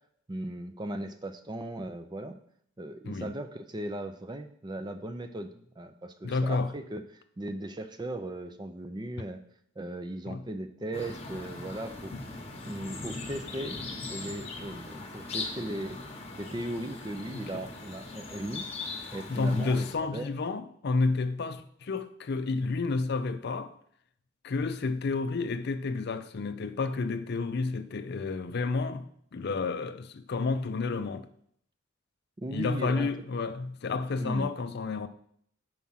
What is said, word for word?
hum, comme un espace-temps, euh, voilà. Euh, il Oui, s'avère que c'est la vraie, la, la bonne méthode, hein, parce que c'est d'accord. après que des, des chercheurs euh, sont venus, euh, euh, ils ont fait des tests, euh, voilà, pour, hum, pour tester les, euh, pour tester les, les théories que lui, il a, il a émis. Et Donc, de finalement, il sang s'avère. vivant, on n'était pas sûr que il- lui ne savait pas que ces théories étaient exactes. Ce n'était pas que des théories, c'était euh, vraiment le- comment tournait le monde. Il a Oui, en fait. fallu, ouais, c'est après sa mort qu'on s'en est rendu.